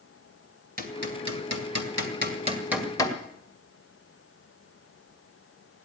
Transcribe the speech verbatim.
(no speech)